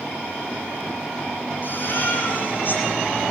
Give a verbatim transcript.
(no speech)